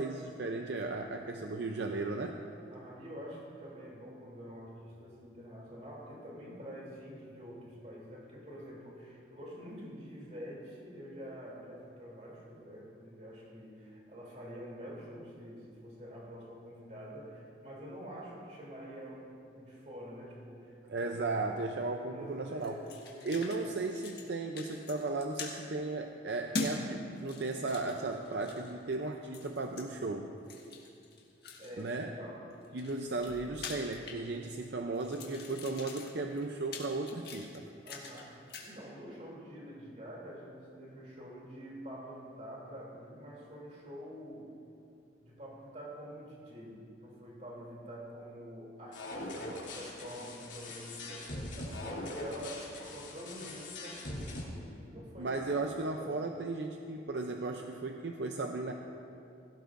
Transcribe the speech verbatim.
países diferentes a, a questão do Rio de Janeiro, né? Ah, eu acho que também é bom quando é uma logística assim, internacional, porque também traz gente de outros países, né? Porque, por exemplo, eu gosto muito de Ivete, eu já, já fui para vários shows dela, inclusive acho que ela faria um belo show se, se fosse a próxima convidada, mas eu não acho que chamaria um, um de fora, né? Tipo, exato, ia chamar o público nacional. Eu não sei se tem, você que estava lá, não sei se tem, é, tem não tem essa, essa prática de ter um artista para abrir o show, é, né? E nos Estados Unidos tem, né? Tem gente assim famosa que foi famosa porque abriu um show para outro artista. Então, no show de Lady Gaga, a gente teve um show de Pablo Vittar para abrir, mas foi um show de Pablo Vittar como D J, não foi Pablo Vittar como artista. Mas eu acho que lá fora tem gente que, por exemplo, eu acho que foi que foi Sabrina